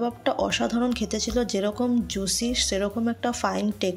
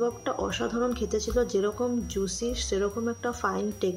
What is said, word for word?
কাবাবটা অসাধারণ খেতে ছিল, যেরকম জুসি সেরকম একটা ফাইন টেক